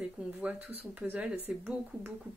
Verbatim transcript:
et qu'on voit tout son puzzle, c'est beaucoup beaucoup